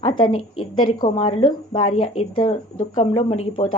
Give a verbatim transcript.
అతని ఇద్దరి కుమారులు భార్య ఇద్దరు దుఃఖంలో మునిగిపోతారు.